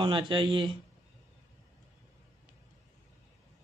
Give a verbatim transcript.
होना चाहिए।